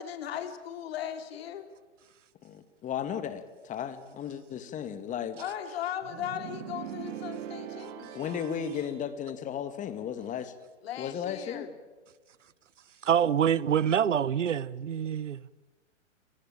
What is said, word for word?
in high school last year. Well, I know that, Ty. I'm just, just saying, like... All right, so how, how did he go to the Sun State Championship? When did Wade get inducted into the Hall of Fame? It wasn't last year. Last was it last year? year? Oh, with, with Melo, yeah, yeah, yeah, yeah.